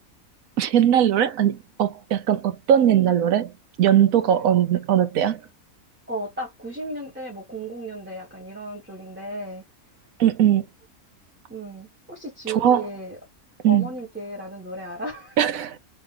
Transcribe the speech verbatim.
옛날 노래? 아니, 어, 약간 어떤 옛날 노래? 연도가 어느, 어느 때야? 어, 딱 구십 년대, 뭐 공공 년대 약간 이런 쪽인데, 응, 응. 음, 혹시 좋아. 지옥의 응. 어머님께라는 노래 알아?